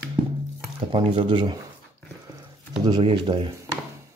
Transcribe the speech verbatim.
Ta pani za dużo, za dużo jeść daje.